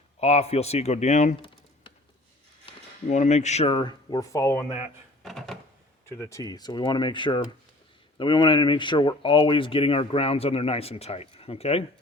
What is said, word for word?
off, you'll see it go down. We want to make sure we're following that to the T. So we want to make sure that we want to make sure we're always getting our grounds on there nice and tight. Okay.